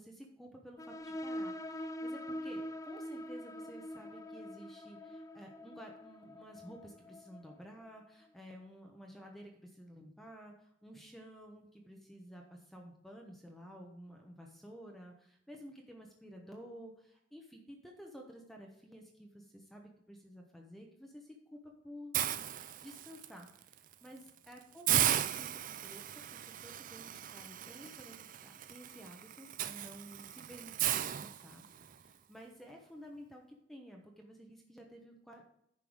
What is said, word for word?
Você se culpa pelo fato de parar. Mas é porque, com certeza, você sabe que existe é, um, umas roupas que precisam dobrar, é, um, uma geladeira que precisa limpar, um chão que precisa passar um pano, sei lá, uma, uma vassoura, mesmo que tenha um aspirador. Enfim, tem tantas outras tarefinhas que você sabe que precisa fazer que você se culpa por descansar. Mas é como você todo tem esse hábito, não se permite descansar. Mas é fundamental que tenha, porque você disse que já teve qua-